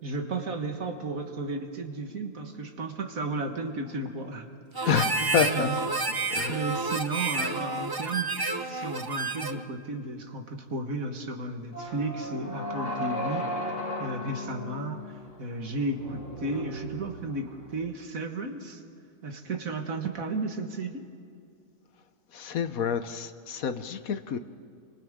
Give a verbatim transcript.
Je vais pas faire d'effort pour retrouver le titre du film parce que je pense pas que ça vaut la peine que tu le vois. Mais sinon, euh, en termes, si on va un peu du côté de ce qu'on peut trouver là, sur euh, Netflix et Apple T V, euh, récemment, euh, j'ai écouté, je suis toujours en train d'écouter Severance. Est-ce que tu as entendu parler de cette série? Severance, ça me dit quelque